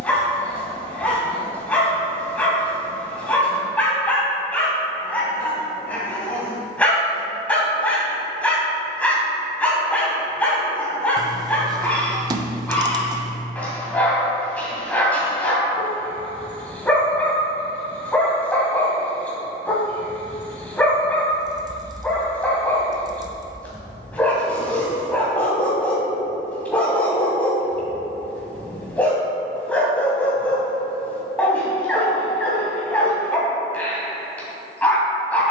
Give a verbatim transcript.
(no speech)